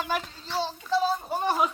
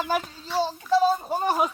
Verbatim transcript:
Yuk, kita bangun.